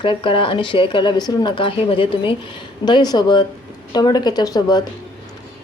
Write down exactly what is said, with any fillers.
Subscribe करा आणि share करायला विसरू नका. हे भजे तुम्ही दहीसोबत, टोमॅटो केचपसोबत